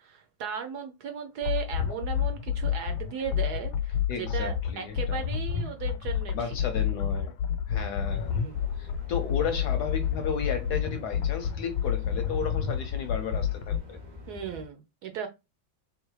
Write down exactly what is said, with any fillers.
তার মধ্যে মধ্যে এমন এমন কিছু অ্যাড দিয়ে দেয় যেটা এক্স্যাক্টলি এটা একেবারেই ওদের জন্য ঠিক বাচ্চাদের নয়। নয়। হ্যাঁ, হুম। তো ওরা স্বাভাবিকভাবে ওই অ্যাডটায় যদি বাই চান্স ক্লিক করে ফেলে তো ওরকম সাজেশনই বারবার আসতে থাকবে। হুম। এটা